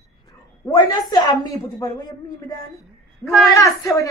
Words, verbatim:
When you say I'm me, put it on, what you mean, me, Dan? No, I say when